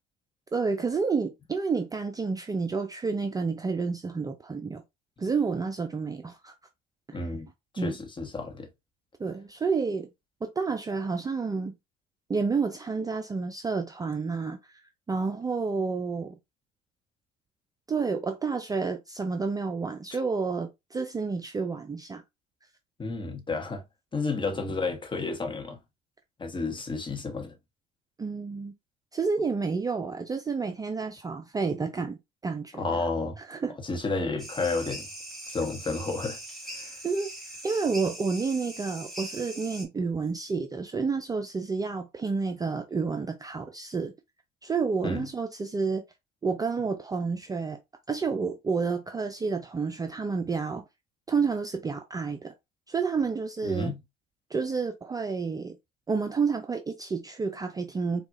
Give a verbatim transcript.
对，可是你因为你刚进去，你就去那个你可以认识很多朋友，可是我那时候就没有。嗯，确实是少了点。对，所以我大学好像也没有参加什么社团啊，然后对我大学什么都没有玩，所以我支持你去玩一下。嗯，对啊，但是比较专注在课业上面吗？还是实习什么的？嗯，其实也没有哎、就是每天在耍废的感感觉。哦，其实现在也快要有点这种生活了。因为我我念那个我是念语文系的，所以那时候其实要拼那个语文的考试，所以我那时候其实我跟我同学，而且我我的科系的同学，他们比较通常都是比较矮的，所以他们就是、嗯、就是会我们通常会一起去咖啡厅